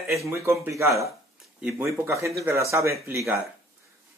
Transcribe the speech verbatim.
Es muy complicada y muy poca gente te la sabe explicar.